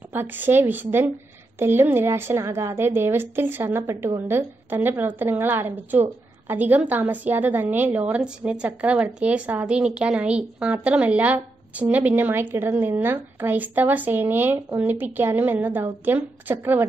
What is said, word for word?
പക്ഷേ വിശുദ്ധൻ തെല്ലും നിരാശനാകാതെ ദൈവത്തിൽ ശരണപ്പെട്ടുകൊണ്ട് തൻ്റെ പ്രവർത്തനങ്ങൾ ആരംഭിച്ചു. അധികം താമസിയാതെ തന്നെ ലോറൻസിന് ചക്രവർത്തിയെ സ്വാധീനിക്കാനായി. മാത്രമല്ല, ഛിന്ന ഭിന്നമായി കിടന്നിരുന്ന ക്രൈസ്തവ സേനയെ ഒന്നിപ്പിക്കാനും എന്ന ദൗത്യം ചക്രവർത്തി